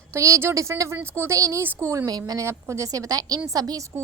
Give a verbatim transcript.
तो ये जो डिफरेंट डिफरेंट स्कूल थे, इन्हीं स्कूल में मैंने आपको जैसे बताया, इन सभी स्कूल